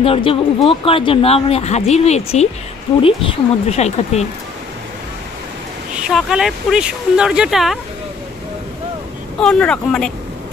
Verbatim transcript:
সৌন্দর্য উপভোগ করার জন্য আমরা হাজির হয়েছি পুরীর সমুদ্র সৈকতে। সকালের পুরীর সৌন্দর্যটা অন্যরকম, মানে